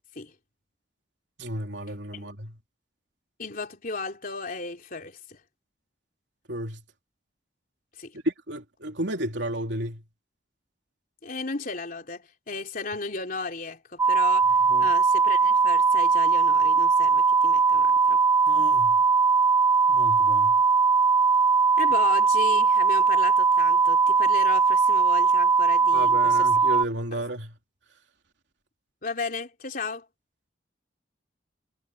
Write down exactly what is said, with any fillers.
Sì. Non è male, non è male. Il voto più alto è il first. First. Sì. Lì, eh, come hai detto la lode lì? E non c'è la lode, eh, saranno gli onori, ecco, però eh, se prendi il first hai già gli onori, non serve che ti metta un altro. Ah, molto bene. E boh, oggi abbiamo parlato tanto, ti parlerò la prossima volta ancora Va di bene, questo anch'io devo stile. andare. Va bene? Ciao ciao!